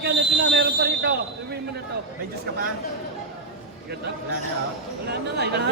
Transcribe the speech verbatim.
Ganito na, meron pa rito. Iuwi mo na to. May Diyos ka pa? Ganda? Wala na, oh. Wala na nga.